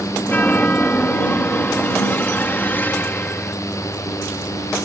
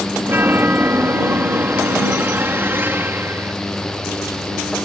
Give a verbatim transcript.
(no speech)